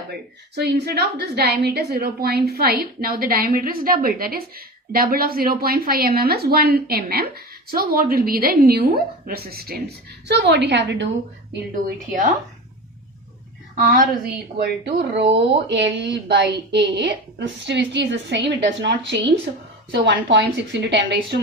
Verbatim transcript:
So instead of this diameter zero point five, now the diameter is doubled. That is, double of zero point five millimeters is one millimeter. So what will be the new resistance? So what you have to do? We'll do it here. R is equal to rho L by A. Resistivity is the same. It does not change. So, so one point six into ten raised to